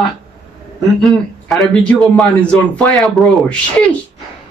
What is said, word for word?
Mm-mm. R B Q Command is on fire, bro. Sheesh.